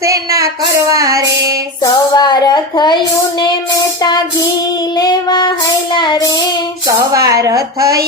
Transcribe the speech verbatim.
સેના કરવા રે સવાર થયું ને મેતા ઘી લેવા હાયલા રે સવાર થયું